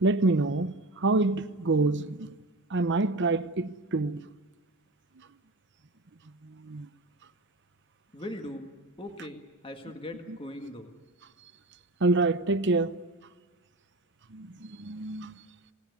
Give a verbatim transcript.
Let me know how it goes. I might try it too. Will do. Okay, I should get going though. Alright, take care.